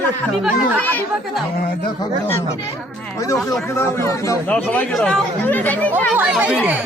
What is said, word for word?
দেখো ওই যে ওকে ওকে দাও ওকে দাও সবাইকে দাও